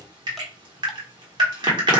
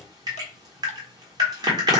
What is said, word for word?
(no speech)